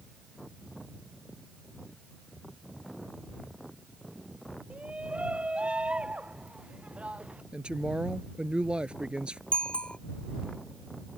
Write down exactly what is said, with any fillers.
And tomorrow, a new life begins.